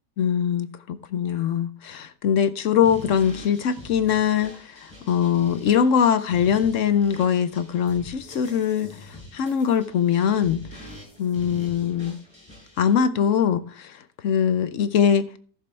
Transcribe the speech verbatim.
음 그렇군요. 근데 주로 그런 길찾기나 어 이런 거와 관련된 거에서 그런 실수를 하는 걸 보면 음 아마도 그 이게